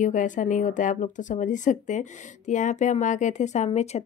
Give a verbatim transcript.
का ऐसा नहीं होता है, आप लोग तो समझ ही सकते हैं। तो यहाँ पे हम आ गए थे शाम में छत